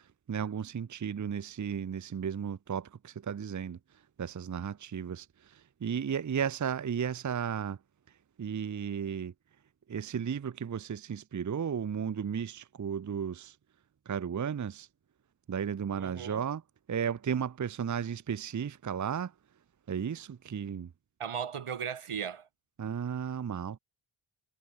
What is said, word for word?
né, algum sentido nesse, nesse mesmo tópico que você está dizendo, dessas narrativas. E, e, e essa... E essa e esse livro que você se inspirou, O Mundo Místico dos Caruanas, da Ilha do Marajó, uhum. é, tem uma personagem específica lá? É isso que... É uma autobiografia. Ah, uma